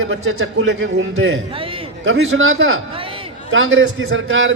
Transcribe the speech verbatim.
बच्चे चक्कू लेके घूमते हैं, कभी सुना था? कांग्रेस की सरकार